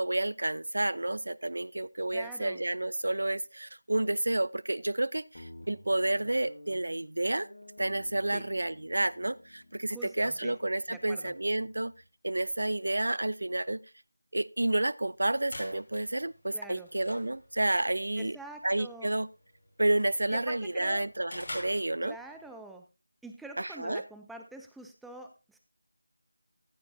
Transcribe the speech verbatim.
voy a alcanzar, ¿no? O sea, también qué, qué voy a hacer, Claro, ya no solo es un deseo, porque yo creo que el poder de, de la idea está en hacerla sí, realidad, ¿no? Porque si te justo, quedas solo sí, con de ese acuerdo. pensamiento, en esa idea, al final, eh, y no la compartes, también puede ser, pues ahí Claro, quedó, ¿no? O sea, ahí, ahí exacto. quedó, pero en Y hacerla aparte realidad, en creo trabajar por ello, ¿no? claro, y creo que cuando Ajá. la compartes justo